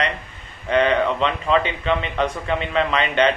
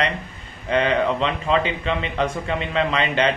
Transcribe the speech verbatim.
And uh, one thought in coming also come in my mind that